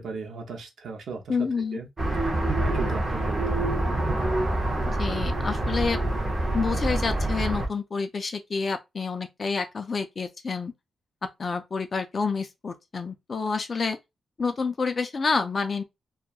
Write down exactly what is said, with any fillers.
ぱり私대私私가 되게 음음. 좋더라고요. জি, আসলে বোঝাই যাচ্ছে নতুন পরিবেশে গিয়ে আপনি অনেকটাই একা হয়ে গিয়েছেন। আপনার পরিবারকেও মিস করছেন। তো আসলে নতুন পরিবেশে না মানিয়ে